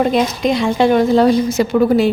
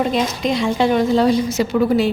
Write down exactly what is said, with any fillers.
gas ଟିକେ ହାଲକା ଜଳୁଥିଲା ବୋଲି ମୁଁ ସେପଟକୁ ନେଇ